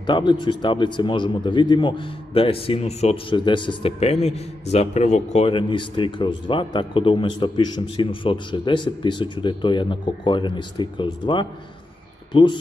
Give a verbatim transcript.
tablicu. Iz tablice možemo da vidimo da je sinus od šezdeset stepeni zapravo koren iz tri kroz dva, tako da umjesto pišem sinus od šezdeset, pisat ću da je to jednako koren iz tri kroz dva, plus